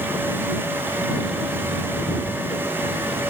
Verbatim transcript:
(no speech)